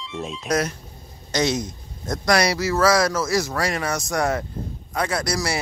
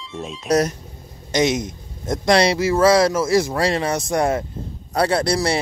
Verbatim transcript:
Later. Hey, that thing be riding though. It's raining outside. I got that man.